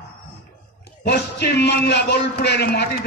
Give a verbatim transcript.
পশ্চিম বাংলা বোলপুরের মাটিতে